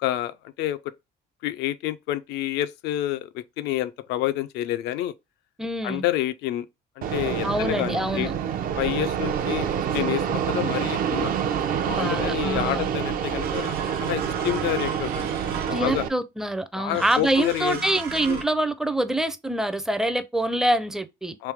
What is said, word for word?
ఒక అంటే ఒక ట్వె ఎయిటీన్, ట్వెంటీ ఇయర్స్ వ్యక్తిని అంత ప్రభావితం చేయలేదు గానీ, హ్మ్. అండర్ ఎయిటీన్ అంటే ఎంతైనా అవునండి. గాని అవును. ఎయిట్ ఫైవ్ ఇయర్స్ నుంచి ఫిఫ్టీన్ ఇయర్స్ మధ్యలో మరీ ఎక్కువగా వాళ్ళు బాగా. గాని ఇలా ఆ! ఆడొద్దనంటే గనక చాలా ఎక్స్‌ట్రీమ్‌గా రియాక్ట్ అవుతారు. బాగా, రియాక్ట్ అవుతున్నారు. అవును. బాగా ఆ కోపంగా భయంతోటే రియాక్ట్ ఇంకా ఇంట్లో వాళ్ళు కూడా వదిలేస్తున్నారు. సరేలే పోన్లే అని చెప్పి.